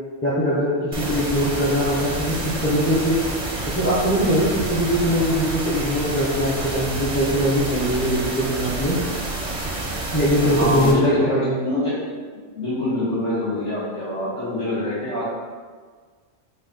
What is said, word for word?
या फिर अगर किसी को इग्नोर करना होगा किसी तरीके से तो आप समझ रहे हैं किसी किसी को इग्नोर करके आप जैसे वही चाहिए लेकिन बिल्कुल बिल्कुल मैं समझ गया आपकी बात। तो मुझे लग रहा है कि आज